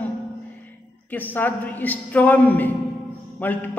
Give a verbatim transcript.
के साथ जो स्टॉर्म में मल्टीपल